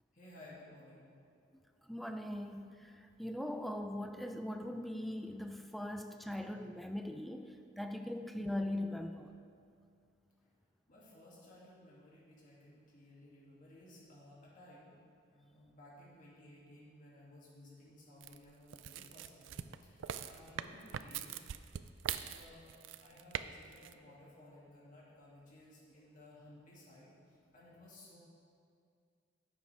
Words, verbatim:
Hey, hi, good morning. Good morning. You know, uh, what is what would be the first childhood memory that you can clearly remember? My first childhood memory, which I can clearly remember, is uh, a time uh, back in twenty eighteen when I was visiting South India for the very first time. I went to Tirupati, and uh, I have visited a waterfall in Karnataka, which is in the Hampi side, and it was so